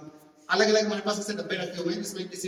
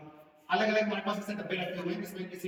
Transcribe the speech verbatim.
अलग अलग हमारे पास ऐसे डब्बे रखे हुए हैं जिसमें किसी